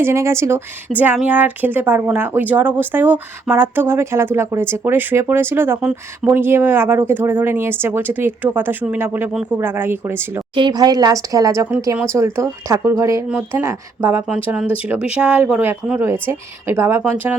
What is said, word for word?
জেনে গেছিলো যে আমি আর খেলতে পারবো না। ওই জ্বর অবস্থায়ও মারাত্মকভাবে খেলাধুলা করেছে, করে শুয়ে পড়েছিল। তখন বোন গিয়ে আবার ওকে ধরে ধরে নিয়ে এসছে, বলছে তুই একটুও কথা শুনবি না বলে বোন খুব রাগারাগি করেছিল। সেই ভাইয়ের লাস্ট খেলা যখন কেমো চলতো, ঠাকুর ঘরের মধ্যে না বাবা পঞ্চানন্দ ছিল, বিশাল বড়, এখনও রয়েছে। ওই বাবা পঞ্চানন্দ